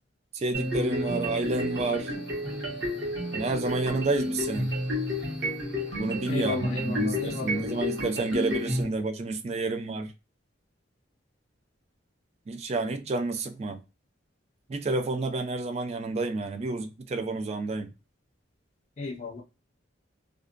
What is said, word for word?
Sevdiklerin var, ailen var. Yani her zaman yanındayız biz senin. Bunu bil ya. Eyvallah eyvallah İstersen, eyvallah. ne zaman istersen gelebilirsin de başım üstünde yerim var. Hiç yani hiç canını sıkma. Bir telefonla ben her zaman yanındayım yani. Bir, uz- bir telefon uzağındayım. Eyvallah.